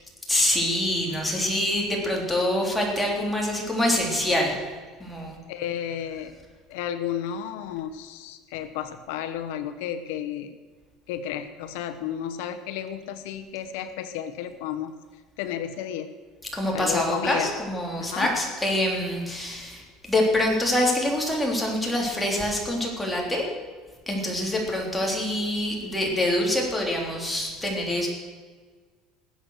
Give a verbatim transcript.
Sí, no sé si de pronto falte algo más así como esencial, como Eh, algunos eh, pasapalos, algo que, que, que crees, o sea, tú no sabes qué le gusta así, que sea especial, que le podamos tener ese día. como Algo de pasabocas, comida. como Ajá. snacks. Em, de pronto, ¿sabes qué le gustan? Le gustan mucho las fresas con chocolate. Entonces, de pronto así de, de dulce podríamos tener eso.